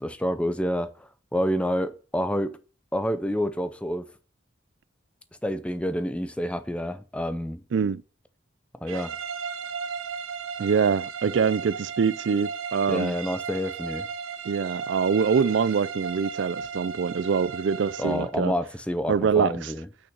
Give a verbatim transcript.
the struggles. Yeah. Well, you know, I hope I hope that your job sort of stays being good and you stay happy there. Um, mm. uh, yeah. Yeah. Again, good to speak to you. Um, yeah, nice to hear from you. Yeah, I, w I wouldn't mind working in retail at some point as well, because it does seem oh, like I a, might have to see what a I relaxed,